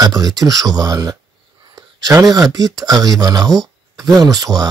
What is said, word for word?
abrite le cheval. Charlie Rabbit arrive là-haut vers le soir.